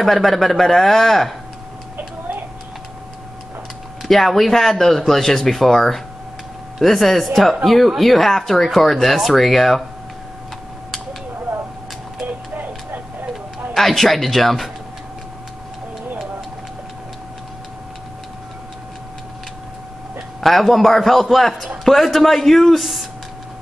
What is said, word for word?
Better, better, better, better. Yeah, we've had those glitches before. This is to you. You have to record this, Rigo. I tried to jump. I have one bar of health left. Put it to my use.